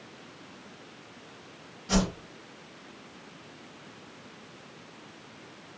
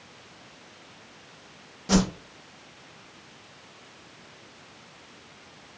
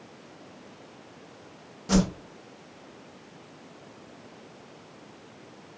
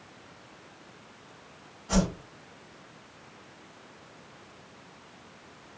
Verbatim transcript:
(no speech)